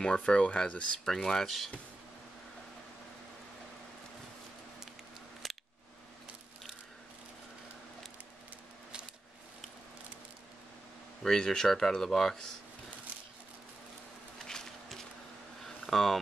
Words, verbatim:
Morpho has a spring latch. Razor sharp out of the box. Um,